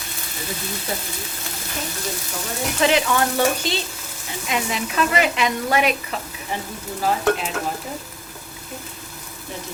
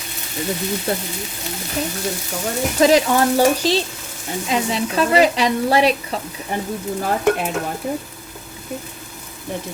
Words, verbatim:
Okay. Put it on low heat and, and then cover it and let it cook. And we do not add water. Okay. Let it